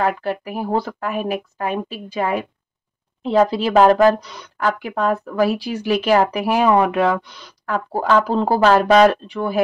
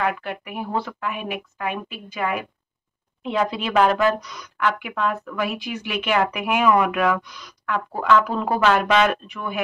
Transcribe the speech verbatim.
start करते हैं, हो सकता है नेक्स्ट टाइम टिक जाए, या फिर ये बार बार आपके पास वही चीज़ लेके आते हैं और आपको आप उनको बार बार जो है